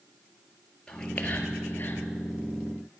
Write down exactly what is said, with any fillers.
Powiedz Lali.